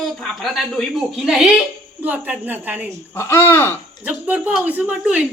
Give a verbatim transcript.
ફાફડા તાર ડોહી બોખી નહીં ડોકા જ ના તાણી હા જબ્બર ભાવ છે માં ડોહી